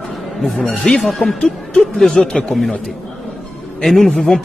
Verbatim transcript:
Nous voulons vivre comme tout, toutes les autres communautés. Et nous ne vivons